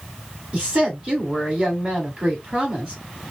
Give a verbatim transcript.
He said you were a young man of great promise,